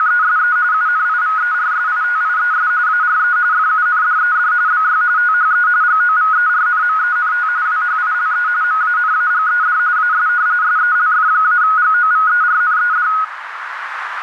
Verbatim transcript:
(no speech)